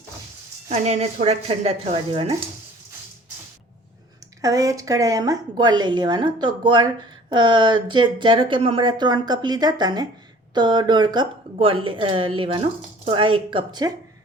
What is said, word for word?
અને એને થોડાક ઠંડા થવા દેવાના. હવે એ જ કઢાઈમાં ગોળ લઈ લેવાનો. તો ગોળ જે ધારો કે મમરા ત્રણ કપ લીધા હતા ને, તો દોઢ કપ ગોળ લેવાનો. તો આ એક કપ છે.